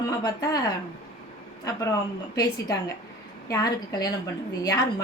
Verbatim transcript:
அம்மா பார்த்தா அப்புறம் பேசிட்டாங்க, யாருக்கு கல்யாணம் பண்ணுறது, யார்